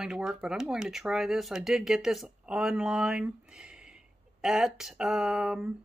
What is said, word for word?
to work, but I'm going to try this. I did get this online at um,